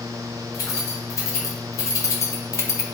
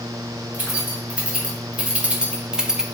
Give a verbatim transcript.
(no speech)